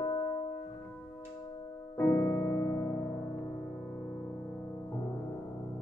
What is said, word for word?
(no speech)